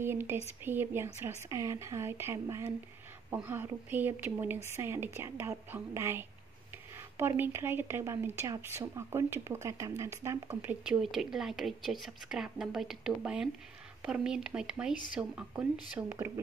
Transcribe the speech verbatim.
yên tê phê dạng sờ sàn hơi thèm bàn bằng họ rụp phê cho mùi nâng xa để trả đọt phòng đài bọn mình khai cái trời bà mình chọc xuống ở con chụp bộ cả tạm đàn stamp complete chui chui like chui subscribe nằm bay tụt tụ bán bọn mình mấy mấy xuống ở con xuống